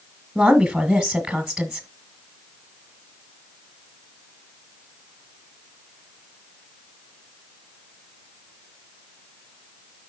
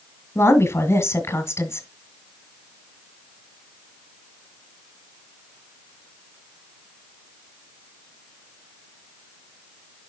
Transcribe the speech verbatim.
Long before this, said Constance.